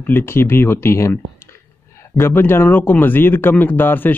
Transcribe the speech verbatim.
लिखी भी होती हैं। गब्बर जानवरों को मज़ीद कम मिकदार से